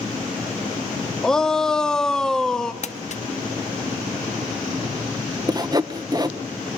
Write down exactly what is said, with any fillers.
Oh!